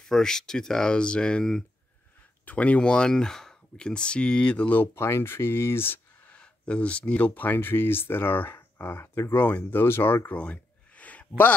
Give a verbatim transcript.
first, two thousand twenty-one. We can see the little pine trees, those needle pine trees that are, uh, they're growing. Those are growing. But